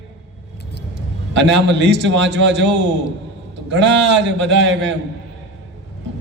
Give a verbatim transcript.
અને આમ લિસ્ટ વાંચવા જોઉં તો ઘણા જ બધાએ મેં